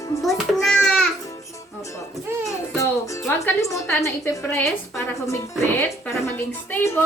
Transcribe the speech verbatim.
Bus na. Opo. So, huwag kalimutan na ipipress para humigpit, para maging stable.